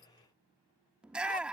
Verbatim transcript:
Ah!